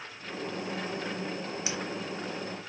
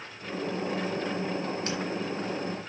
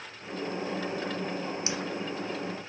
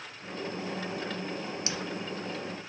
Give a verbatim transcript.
(no speech)